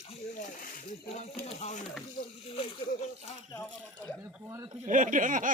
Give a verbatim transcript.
তোমার থেকে